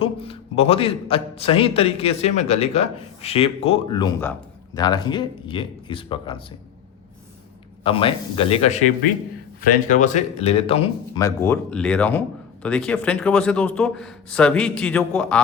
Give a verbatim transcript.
तो बहुत ही सही तरीके से मैं गले का शेप को लूँगा। ध्यान रखेंगे ये इस प्रकार से। अब मैं गले का शेप भी फ्रेंच कर्व से ले लेता हूँ। मैं गोल ले रहा हूँ। तो देखिए फ्रेंच कर्व से दोस्तों सभी चीज़ों को